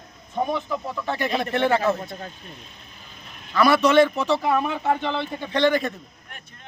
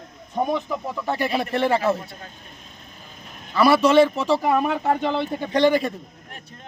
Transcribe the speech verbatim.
সমস্ত পতাকাকে এখানে ফেলে রাখা হয়েছে। আমার দলের পতাকা আমার কার্যালয় থেকে ফেলে রেখে দেবে।